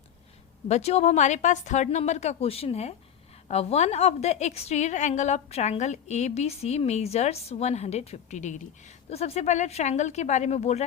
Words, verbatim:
बच्चों अब हमारे पास थर्ड नंबर का क्वेश्चन है। One of the exterior angle of triangle A B C measures one hundred fifty degree. तो सबसे पहले ट्रायंगल के बारे में बोल रहा है।